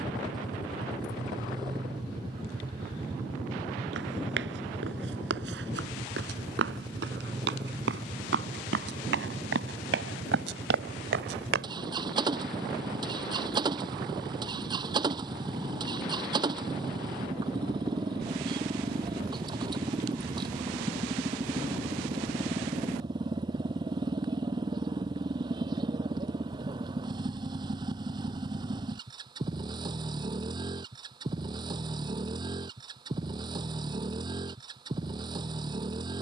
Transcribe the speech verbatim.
(no speech)